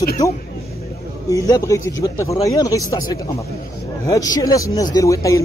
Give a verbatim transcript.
شدو الا بغيتي تجبد الطفل الريان غيستعصيك الامر. هذا الشيء علاش الناس ديال الوقايه